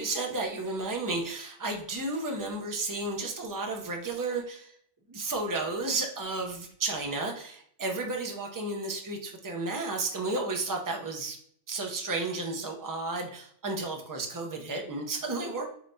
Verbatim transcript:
You said that, you remind me. I do remember seeing just a lot of regular photos of China. Everybody's walking in the streets with their mask, and we always thought that was so strange and so odd until, of course, COVID hit, and suddenly we're